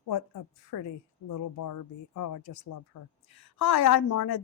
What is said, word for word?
What a pretty little Barbie. Oh, I just love her. Hi, I'm Marna.